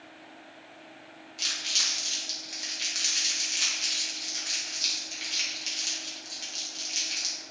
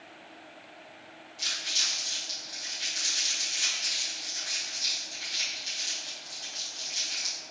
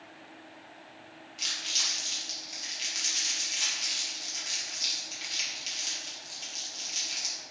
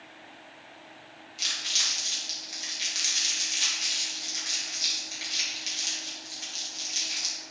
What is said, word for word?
(no speech)